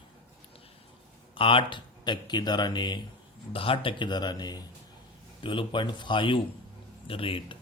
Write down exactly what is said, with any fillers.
आठ टक्के दराने, दहा टक्के दराने, ट्वेल्व पॉईंट फाईव्ह रेट